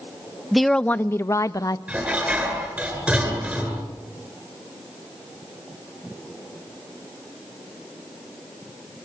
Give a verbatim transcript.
The Earl wanted me to ride, but I...